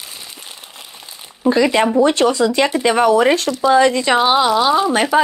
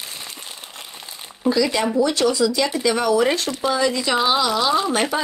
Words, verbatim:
Încă câte apuci, o să-ți ia câteva ore și după zice, mai fac